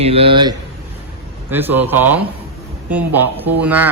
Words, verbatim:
นี่เลยในส่วนของหุ้มเบาะคู่หน้า